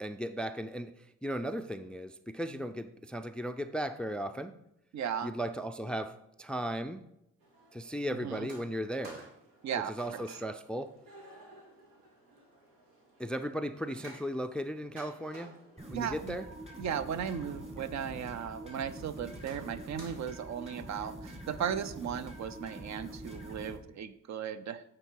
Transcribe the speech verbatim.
and get back and and, you know, another thing is because you don't get it sounds like you don't get back very often, Yeah. you'd like to also have time to see everybody Mhm. when you're there, which Yeah, is of also course. stressful. Is everybody pretty centrally located in California when you Yeah. get there? Yeah, when I moved, when I uh, when I still lived there, my family was only about the farthest one was my aunt who lived a good